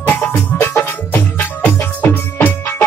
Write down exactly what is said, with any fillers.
(no speech)